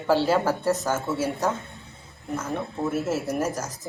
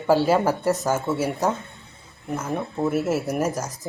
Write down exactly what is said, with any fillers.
ಪಲ್ಯ ಮತ್ತು ಸಾಗುಗಿಂತ ನಾನು ಪೂರಿಗೆ ಇದನ್ನೇ ಜಾಸ್ತಿ